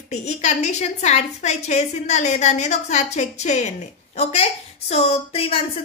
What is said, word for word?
ఈ condition satisfy చేసిందా లేదా అనేది ఒకసారి చెక్ చేయండి. Okay, so three ones